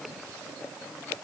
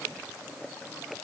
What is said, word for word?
(no speech)